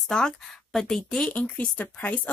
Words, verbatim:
stock, but they did increase the price